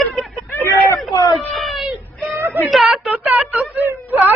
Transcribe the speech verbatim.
Tato, tato,